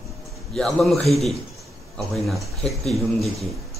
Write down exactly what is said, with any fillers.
ꯌꯥꯝꯕ ꯃꯈꯩꯗꯤ ꯑꯩꯈꯣꯏꯅ ꯍꯦꯛꯇ ꯌꯨꯝꯗꯒꯤ